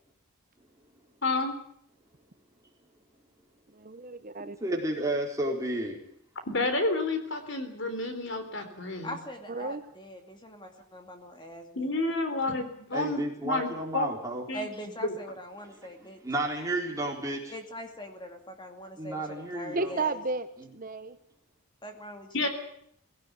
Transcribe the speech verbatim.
You said this ass so big. Bro, they really fucking removed me out that grid. I said that I did. Bitch, ain't nobody talking about no ass. Yeah, like, hey, bitch, watch your mouth, ho. Hey, bitch, I say what I want to say, bitch. Not in here, you don't, bitch. Bitch, I say whatever the fuck I want to say. Not in here, you don't. Kick that bitch, Nay. Fuck around with you. Yeah.